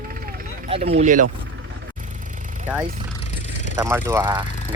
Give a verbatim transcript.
આ તો હું લઈ લઉં ગાઈસ. તમારે જો આ